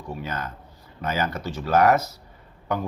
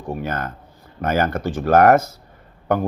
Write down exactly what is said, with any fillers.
dukungnya. Nah, yang ketujuh belas,